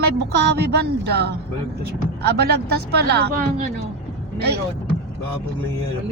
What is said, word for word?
May Bukawi banda. Balagtas. Ah, Balagtas pala. Ano ba ang ano? Meron. Baka po may